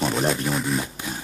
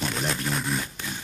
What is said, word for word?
dans l'avion du matin.